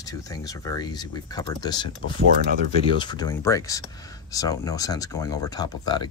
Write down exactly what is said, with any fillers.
Two things are very easy. We've covered this before in other videos for doing brakes, so no sense going over top of that again.